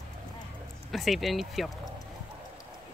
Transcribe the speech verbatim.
Szép, jönni fiok.